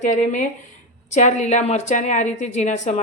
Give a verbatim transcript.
અત્યારે મેં ચાર લીલા મરચાંને આ રીતે ઝીણા સમારી